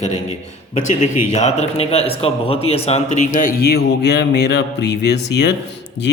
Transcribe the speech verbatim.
करेंगे। बच्चे देखिए याद रखने का इसका बहुत ही आसान तरीका ये हो गया मेरा प्रीवियस ईयर, ये